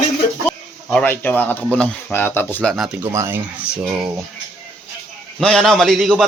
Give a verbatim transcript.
Alright, yung mga katakbo na. Tapos lahat natin kumain. So, no, yan na, maliligo ba?